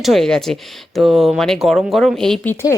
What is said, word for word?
হয়ে গেছে। তো মানে গরম গরম এই পিঠে